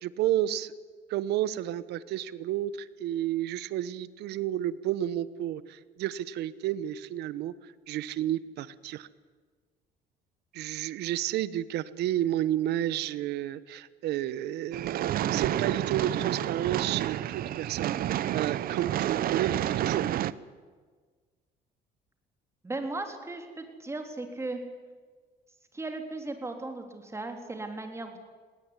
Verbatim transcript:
Je pense comment ça va impacter sur l'autre et je choisis toujours le bon moment pour dire cette vérité, mais finalement, je finis par dire. J'essaie de garder mon image, euh, euh, cette qualité de transparence chez toute personne. Euh, comme on connaît toujours. Ben moi, ce que je peux te dire, c'est que ce qui est le plus important de tout ça, c'est la manière